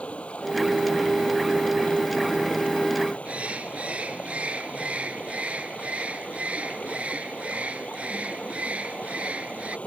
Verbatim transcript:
(no speech)